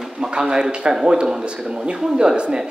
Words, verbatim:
まあ、考える機会も多いと思うんですけども、日本ではですね